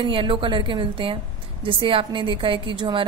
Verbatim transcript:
Yellow colour के मिलते हैं। जैसे आपने देखा है कि जो हमारा